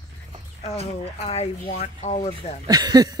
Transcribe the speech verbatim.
Oh, I want all of them.